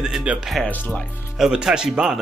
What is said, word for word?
in their past life. However, Tachibana